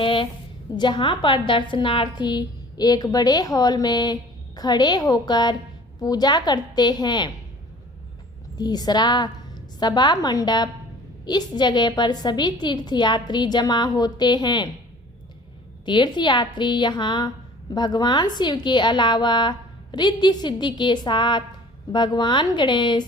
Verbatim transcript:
है, जहाँ पर दर्शनार्थी एक बड़े हॉल में खड़े होकर पूजा करते हैं। तीसरा, सभा मंडप। इस जगह पर सभी तीर्थयात्री जमा होते हैं। तीर्थयात्री यहाँ भगवान शिव के अलावा रिद्धि सिद्धि के साथ भगवान गणेश,